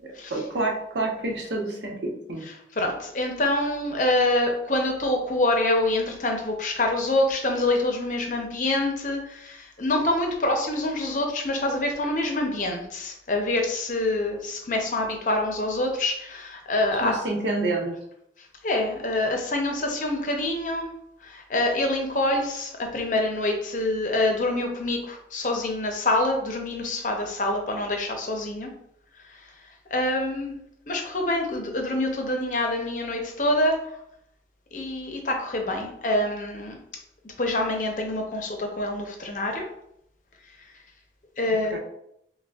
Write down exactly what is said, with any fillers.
Claro, claro que fez todo o sentido, sim. Pronto, então uh, quando eu estou com o Oreo e entretanto vou buscar os outros, estamos ali todos no mesmo ambiente, não estão muito próximos uns dos outros, mas estás a ver, estão no mesmo ambiente, a ver se, se começam a habituar uns aos outros. Uh, Nós se entendemos. É, uh, assanham-se assim um bocadinho, uh, ele encolhe-se, a primeira noite uh, dormiu comigo sozinho na sala, dormi no sofá da sala para não deixar sozinho. Um, mas correu bem, dormiu toda aninhada a minha noite toda e está a correr bem. Um, depois de amanhã tenho uma consulta com ele no veterinário. Uh, okay.